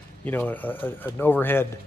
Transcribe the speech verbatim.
you know, a, a, an overhead